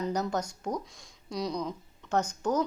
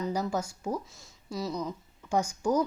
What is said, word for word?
గంధం పసుపు పసుపు